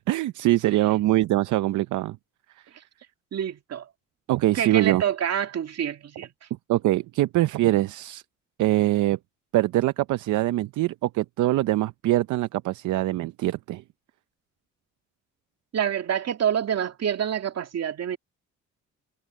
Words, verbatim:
Sí, sería muy demasiado complicado. Listo. Ok, ¿Qué, sigo qué le yo. toca? Ah, tú, cierto, cierto. Ok, ¿qué prefieres? Eh, ¿perder la capacidad de mentir o que todos los demás pierdan la capacidad de mentirte? La verdad que todos los demás pierdan la capacidad de mentir.